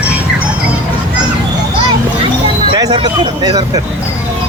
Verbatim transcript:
त्यासारखं कर त्यासारखं